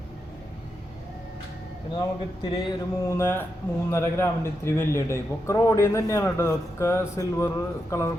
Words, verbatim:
പിന്നെ നമുക്ക് ഇത്തിരി ഒരു മൂന്ന് മൂന്നര ഗ്രാമിൻ്റെ ഇത്തിരി വലിയ ടൈപ്പ് ഒക്കെ റോഡിൽ നിന്ന് തന്നെയാണ് കേട്ടോ. ഇതൊക്കെ സിൽവർ കളർ